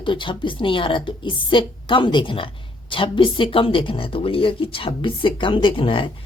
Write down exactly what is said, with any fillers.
तो छब्बीस नहीं आ रहा, तो इससे कम देखना है, छब्बीस से कम देखना है। तो बोलिएगा कि छब्बीस से कम देखना है